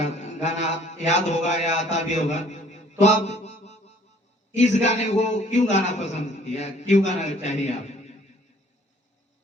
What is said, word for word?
गाना याद होगा या आता भी होगा, तो आप इस गाने को क्यों गाना पसंद किया, क्यों गाना चाहिए आप?